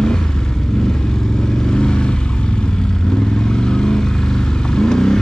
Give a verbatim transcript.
(no speech)